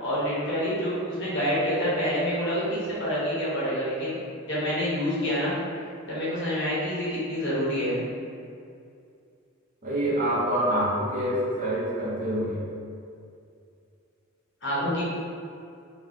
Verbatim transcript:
और लिटरली जो उसने गाइड किया था पहले मेरे को लगा कि इससे फर्क ही क्या पड़ेगा, लेकिन जब मैंने यूज किया ना तब मेरे को समझ में आया कि ये कितनी जरूरी है। भाई आप आंखों की एक्सरसाइज करते होगे। आंखों की